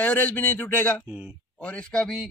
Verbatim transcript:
average भी नहीं टूटेगा और इसका भी